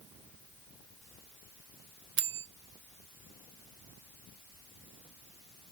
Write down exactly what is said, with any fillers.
(no speech)